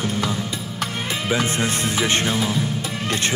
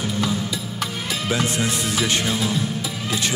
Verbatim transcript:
Ben sensiz yaşayamam. Geçer